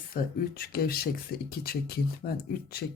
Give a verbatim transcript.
üç, gevşekse iki çekin. Ben üç çek